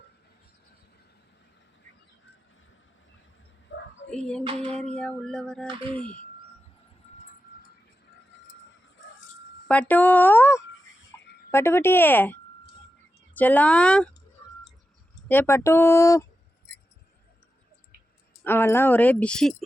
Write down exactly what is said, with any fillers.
எங்க ஏரியா உள்ள வராதே. பட்டு பட்டுக்குட்டி செல்லம், ஏ பட்டு, அவெல்லாம் ஒரே பிஸி.